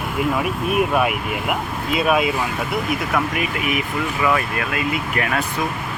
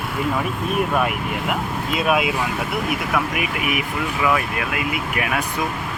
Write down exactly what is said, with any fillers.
ಇಲ್ಲಿ ನೋಡಿ ಈ ರಾ ಇದೆಯಲ್ಲ, ಈ ರಾ ಇರುವಂಥದ್ದು ಇದು ಕಂಪ್ಲೀಟ್ ಈ ಫುಲ್ ರಾ ಇದೆಯಲ್ಲ, ಇಲ್ಲಿ ಗೆಣಸು